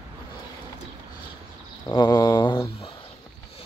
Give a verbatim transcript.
Um,